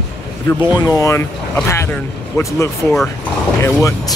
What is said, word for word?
if you're bowling on a pattern, what to look for and what